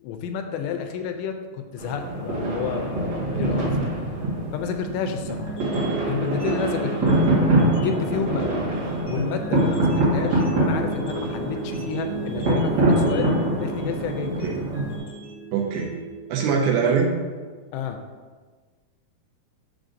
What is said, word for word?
وفي ماده اللي هي الاخيره ديت كنت زهقت بقى اللي هو ايه القرف ده، فما ذاكرتهاش الصراحه. المادتين اللي انا ذاكرتهم جبت فيهم ماده، والماده اللي ما ذاكرتهاش انا عارف ان انا ما حلتش فيها الا تقريبا حليت سؤال لقيت لي جاي فيها جيد جدا. اوكي، اسمع كلامي. اه